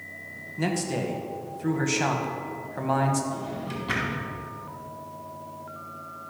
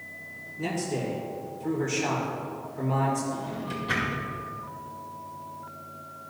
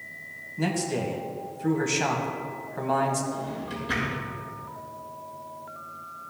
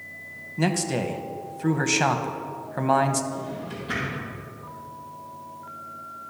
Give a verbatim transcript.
Next day, through her shop, her mind's...